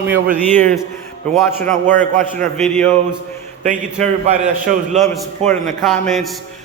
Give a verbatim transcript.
me over the years, been watching our work, watching our videos. Thank you to everybody that shows love and support in the comments.